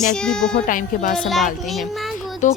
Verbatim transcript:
नेक भी बहुत टाइम के बाद संभालते हैं। तो